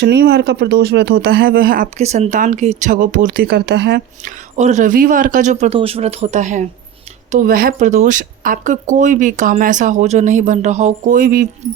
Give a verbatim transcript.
शनिवार का प्रदोष व्रत होता है वह आपके संतान की इच्छा को पूर्ति करता है, और रविवार का जो प्रदोष व्रत होता है तो वह प्रदोष आपका कोई भी काम ऐसा हो जो नहीं बन रहा हो, कोई भी